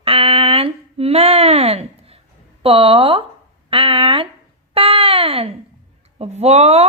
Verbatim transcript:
and man. P and pan. V